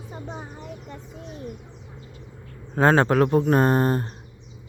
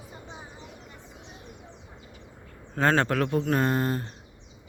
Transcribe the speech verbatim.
Sa bahay kasi. Wala na, palupog na.